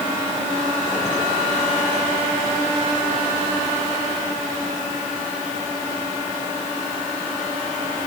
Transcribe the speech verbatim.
(no speech)